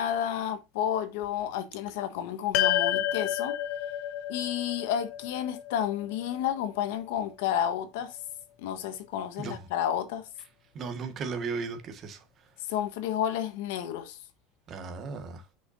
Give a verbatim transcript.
pollo, hay quienes se la comen con jamón y queso y hay quienes también la acompañan con caraotas. No sé si conocen No, las caraotas. no, nunca la había oído. ¿Qué es eso? Son frijoles negros. Ah,